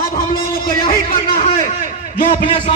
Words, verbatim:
अब हम लोगों को यही करना है जो अपने